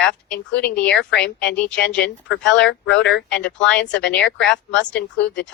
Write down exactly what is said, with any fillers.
aircraft, including the airframe, and each engine, propeller, rotor, and appliance of an aircraft must include the